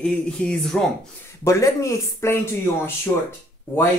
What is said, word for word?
he is wrong. But let me explain to you on short why